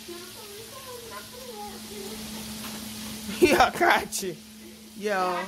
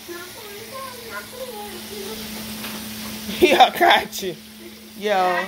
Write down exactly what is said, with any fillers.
Yeah, Kachi. Yo.